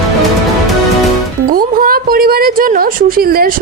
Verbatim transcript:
গুম হওয়া পরিবারের জন্য সুশীলদের